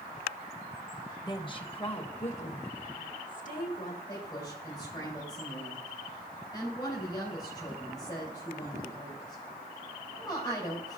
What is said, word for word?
Then she cried quickly. Stay while they pushed and scrambled some more. And one of the youngest children said to one of the oldest, "Well, I don't